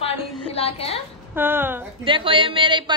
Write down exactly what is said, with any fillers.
पानी मिला के। हाँ देखो ये मेरे